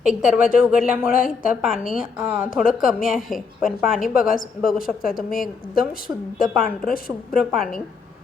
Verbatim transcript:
एक दरवाजा उघडल्यामुळं इथं पाणी थोडं कमी आहे, पण पाणी बघा बघू शकता तुम्ही, एकदम शुद्ध पांढरं शुभ्र पाणी.